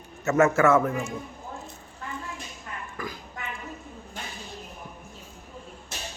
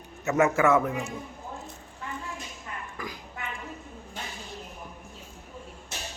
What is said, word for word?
กำลังกรอบเลยครับ